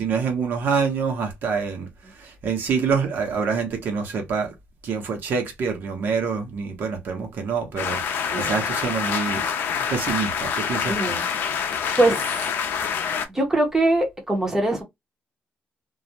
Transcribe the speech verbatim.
Si no es en unos años, hasta en, en siglos, habrá gente que no sepa quién fue Shakespeare, ni Homero, ni, bueno, esperemos que no, pero quizás esto suena muy pesimista. ¿Qué piensas tú? Pues yo creo que como seres